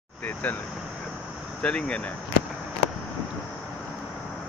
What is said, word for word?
चल चलेंगे ना।